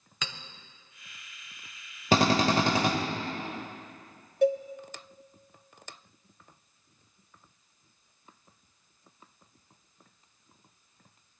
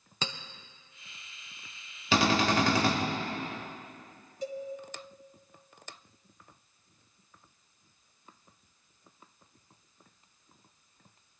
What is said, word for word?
(no speech)